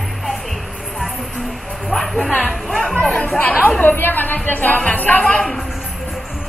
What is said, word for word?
Mana? Mana? Mana?